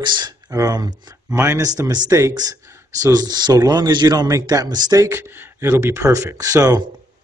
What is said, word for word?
um, minus the mistakes. So, so long as you don't make that mistake, it'll be perfect. So